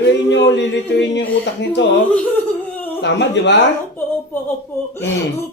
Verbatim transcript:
Lilituin nyo, lilituin nyo yung utak nito, oh. Tama, di ba? Opo, opo, opo. Mm.